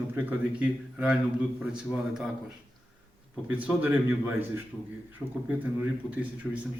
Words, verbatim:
наприклад, які реально будуть працювати також. По п'ятсот гривень двадцять штук, якщо купити ножі по тисячу вісімсот.